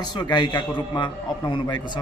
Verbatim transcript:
गायिकाको रूपमा अपनाउनु भएको छ।